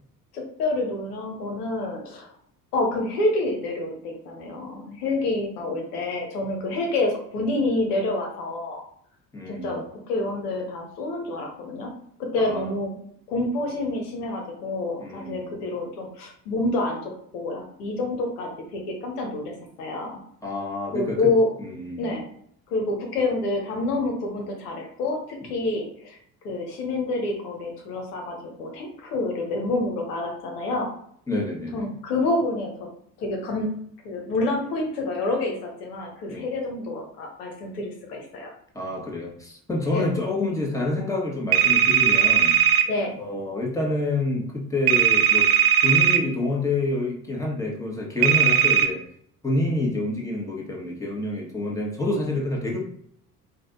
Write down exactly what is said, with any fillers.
특별히 놀란 거는 어 그 헬기 내려올 때 있잖아요. 헬기가 올 때 저는 그 헬기에서 군인이 내려와서 진짜 음. 국회의원들 다 쏘는 줄 알았거든요. 그때 아. 너무 공포심이 심해 가지고 사실 그 음. 뒤로 좀 몸도 안 좋고 약 이 정도까지 되게 깜짝 놀랐었어요. 아 그러니까 그 그리고 음. 네. 그리고 국회의원들 담 넘은 부분도 잘했고 특히 그 시민들이 거기에 둘러싸 가지고 탱크를 맨몸으로 막았잖아요. 네네네네. 전 그 부분에서 되게 감 그 놀란 포인트가 여러 개 있었지만 그 세 네. 개 정도 아까 말씀드릴 수가 있어요. 아 그래요? 그럼 저는 네. 쪼금 이제 다른 생각을 좀 말씀을 드리면 네. 어 일단은 그때 뭐 군인들이 동원되어 있긴 한데 그것을 계엄령 자체가 이제 군인이 이제 움직이는 거기 때문에 계엄령에 동원된 저도 사실은 그날 배급